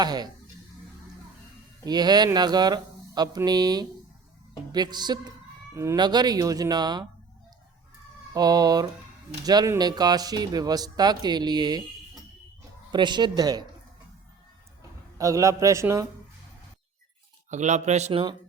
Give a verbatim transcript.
है। यह नगर अपनी विकसित नगर योजना और जल निकासी व्यवस्था के लिए प्रसिद्ध है। अगला प्रश्न अगला प्रश्न